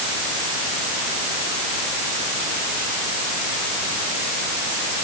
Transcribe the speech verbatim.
(no speech)